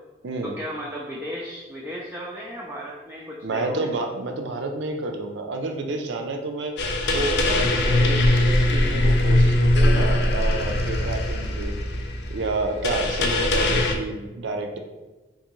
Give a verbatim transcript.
तो हम्म। क्या मतलब विदेश विदेश जाओगे या भारत में कुछ मैं तो देखोगे? भा, मैं तो भारत में ही कर लूंगा। अगर विदेश जाना है तो मैं वो एविएशन के लिए वो कोर्सेज होते हैं ना, एयर ट्रैफिक के, या क्या, सिविल एविएशन, डायरेक्ट